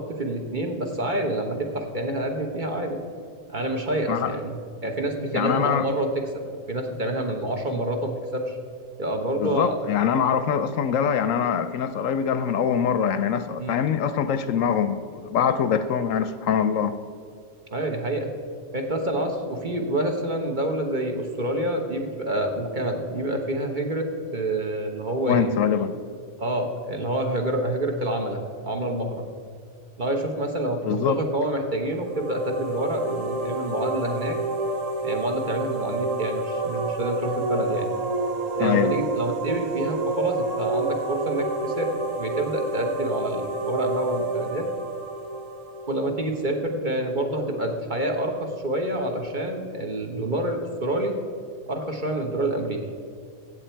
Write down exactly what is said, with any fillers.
حط في الاتنين، بس عادي لما تفتح تاني هقدم فيها عادي. انا مش هيأس يعني. ما- يعني في ناس يعني بتيجي انا مره وتكسب، في ناس بتعملها من عشر مرات وما بتكسبش. يا بالظبط، برضه. يعني انا اعرف ناس اصلا جالها، يعني انا في ناس قرايبي جالها من اول مره، يعني ناس فاهمني اصلا ما كانش في دماغهم، بعتوا وجات لهم، يعني سبحان الله. ايوه دي حقيقة. انت اصلا عاوز، وفي مثلا دولة زي استراليا دي بيبقى وكندا دي بيبقى فيها هجرة، آه، اللي هو ايه، بوينتس غالبا. اه اللي هو هجرة هجرة العملة، العملة المهرة. لو يشوف مثلا لو تخصصك بالظبط. هو محتاجينه، بتبدأ تقدم الورق وتعمل معادلة هناك. يعني المعادلة بتعملها من على النت، يعني مش مش مش لازم تروح البلد يعني. يعني لما تيجي ايوه لما تتقبل فيها فخلاص انت عندك فرصة انك تسافر. بتبدأ تقدم على الورق ده والمساعدات. ولما تيجي تسافر آه، برضه هتبقى الحياة أرخص شوية، علشان الدولار الأسترالي أرخص شوية من الدولار الأمريكي.